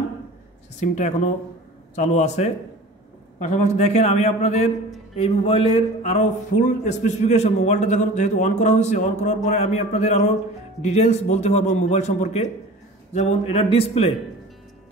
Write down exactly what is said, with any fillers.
সিমটা এখনও চালু আছে। পাশাপাশি দেখেন আমি আপনাদের এই মোবাইলের আরও ফুল স্পেসিফিকেশন, মোবাইলটা যখন যেহেতু অন করা হয়েছে, অন করার পরে আমি আপনাদের আরও ডিটেলস বলতে পারবো মোবাইল সম্পর্কে। যেমন এটা ডিসপ্লে,